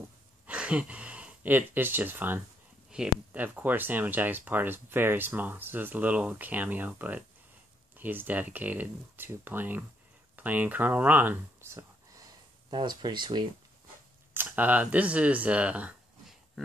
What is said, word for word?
it it's just fun. He, of course, Samuel Jackson's part is very small. It's just a little cameo, but he's dedicated to playing playing Colonel Ron. So that was pretty sweet. Uh, this is uh,